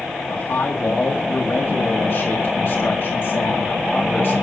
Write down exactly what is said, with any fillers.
A high wall, irregular in shape construction standing on ponders